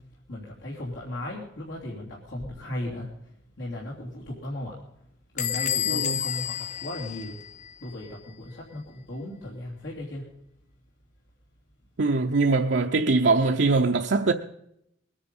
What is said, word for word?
mình cảm thấy không thoải mái, lúc đó thì mình tập không được hay nữa, nên là nó cũng phụ thuộc lắm không ạ. Gần đây thì tôi cũng không học quá là nhiều, bởi vì đọc một cuốn sách nó cũng tốn thời gian phết đấy chứ. Ừ, nhưng mà cái kỳ vọng mà khi mà mình đọc sách ấy,